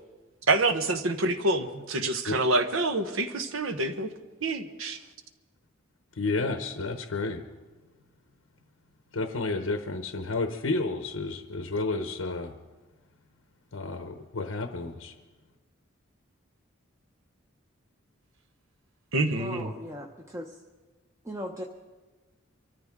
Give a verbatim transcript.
I know this has been pretty cool to just kind of like, oh, feed the spirit, David. Yeah. Yes, that's great. Definitely a difference in how it feels as, as well as uh, uh, what happens. Mm-hmm. Oh, yeah, because, you know, the